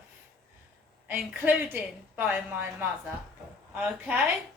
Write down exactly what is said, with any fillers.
including by my mother. Okay?